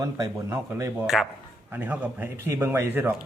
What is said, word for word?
ต้นไปบนเฮาก็เลยบ่ครับอันนี้เฮากับให้ เอฟ ซี เบิ่งไว้ซื่อดอก